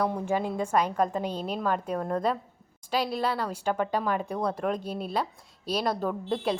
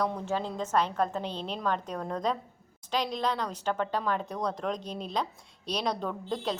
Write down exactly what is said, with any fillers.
ನಾವು ಮುಂಜಾನೆಯಿಂದ ಸಾಯಂಕಾಲ ತನಕ ಏನೇನು ಮಾಡ್ತೇವೆ ಅನ್ನೋದು ಇಷ್ಟ ಏನಿಲ್ಲ, ನಾವು ಇಷ್ಟಪಟ್ಟ ಮಾಡ್ತೇವೆ, ಅದ್ರೊಳಗೆ ಏನಿಲ್ಲ. ಏನೋ ದೊಡ್ಡ ಕೆಲಸ